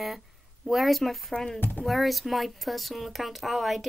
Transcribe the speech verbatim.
Uh, where is my friend? Where is my personal account? Oh, I did.